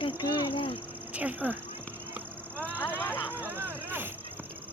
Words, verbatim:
Takılar. Çabuk.